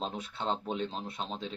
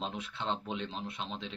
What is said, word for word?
মানুষ খারাপ বলে, মানুষ আমাদের